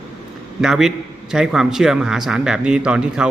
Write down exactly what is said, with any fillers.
ดาวิดใช้ความเชื่อมหาศาลแบบนี้ตอนที่เขา